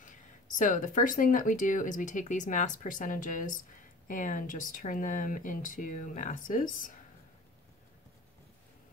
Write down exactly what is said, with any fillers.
So the first thing that we do is we take these mass percentages and just turn them into masses.